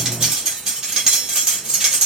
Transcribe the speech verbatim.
(no speech)